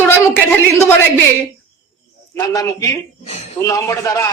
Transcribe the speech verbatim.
তোরা মুখে ঠেলিয়ে দেবো দেখবে না না মুখি তুই নম্বরটা দ্বারা